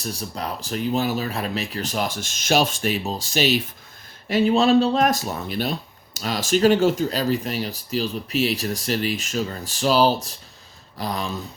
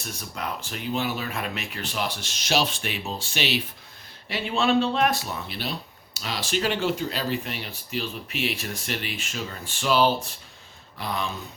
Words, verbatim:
is about. So you want to learn how to make your sauces shelf stable, safe, and you want them to last long, you know? Uh, so you're going to go through everything that deals with pH and acidity, sugar and salt, um,